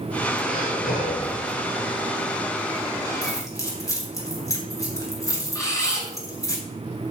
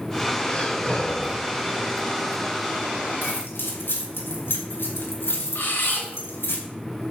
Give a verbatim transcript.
(no speech)